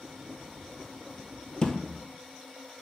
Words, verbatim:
(no speech)